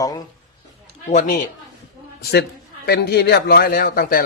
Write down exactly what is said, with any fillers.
ของงวดนี้เสร็จเป็นที่เรียบร้อยแล้วตั้งแต่